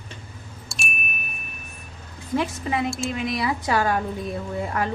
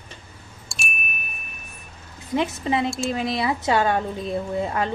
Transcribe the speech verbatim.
Snacks बनाने के लिए मैंने यहाँ चार आलू लिए हुए हैं। आलू